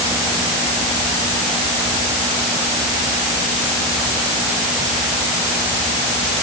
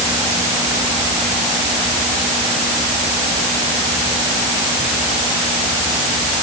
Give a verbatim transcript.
(no speech)